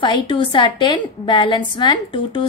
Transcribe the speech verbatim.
five twos are ten, balance one, two twos